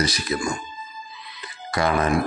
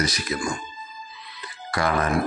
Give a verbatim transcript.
ഉദ്ദേശിക്കുന്നു. കാണാൻ